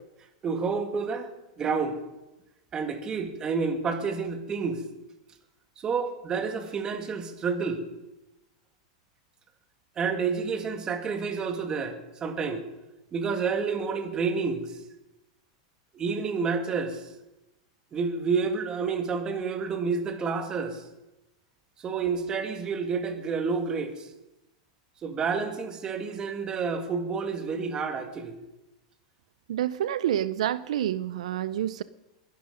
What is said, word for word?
to home to the ground and keep, I mean, purchasing the things. So there is a financial struggle and education sacrifice also there sometime, because early morning trainings, evening matches, we we able to, I mean, sometimes we able to miss the classes, so in studies we will get a g- low grades. So balancing studies and uh, football is very hard actually. Definitely, exactly, as you said.